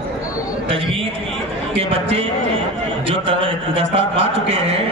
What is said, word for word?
तजवीद के बच्चे जो दस्तार पा चुके हैं